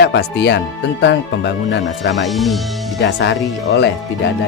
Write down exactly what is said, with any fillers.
Ketidakpastian tentang pembangunan asrama ini didasari oleh tidak ada